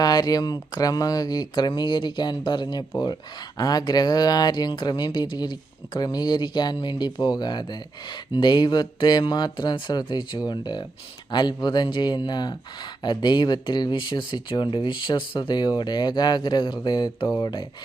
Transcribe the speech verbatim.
കാര്യം ക്രമ ക്രമീകരിക്കാൻ പറഞ്ഞപ്പോൾ ആ ഗ്രഹകാര്യം ക്രമീകരി ക്രമീകരിക്കാൻ വേണ്ടി പോകാതെ ദൈവത്തെ മാത്രം ശ്രദ്ധിച്ചുകൊണ്ട് അത്ഭുതം ചെയ്യുന്ന ദൈവത്തിൽ വിശ്വസിച്ചുകൊണ്ട് വിശ്വസ്തയോടെ ഏകാഗ്ര ഹൃദയത്തോടെ